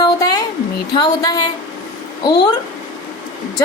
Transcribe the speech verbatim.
होता है मीठा होता है और